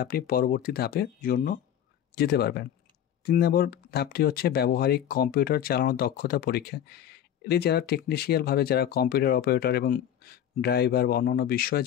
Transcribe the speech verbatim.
আপনি পরবর্তী ধাপের জন্য যেতে পারবেন। তিন নম্বর ধাপটি হচ্ছে ব্যবহারিক কম্পিউটার চালানোর দক্ষতা পরীক্ষা। এটি যারা টেকনিশিয়ালভাবে যারা কম্পিউটার অপারেটর এবং ড্রাইভার বা অন্যান্য বিষয়ে